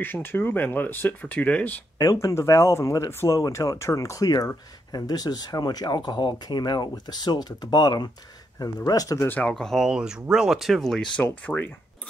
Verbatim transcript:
tube and let it sit for two days. I opened the valve and let it flow until it turned clear, and this is how much alcohol came out with the silt at the bottom, and the rest of this alcohol is relatively silt-free.